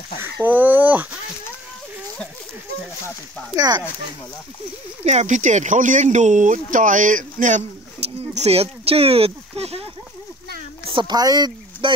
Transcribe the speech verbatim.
โอ้เนี่ยเนี่ยพี่เจตเขาเลี้ยงดูจอยเนี่ยเสียชื่อสะพ้ายได้